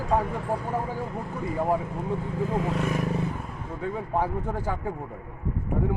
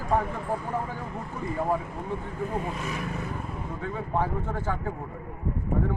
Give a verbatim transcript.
পাঁচ বছর পর পর আমরা যখন ভোট করি আবার অন্যদের জন্য ভোট করি, তো দেখবেন পাঁচ বছরে চারটে ভোট হয়, তাদের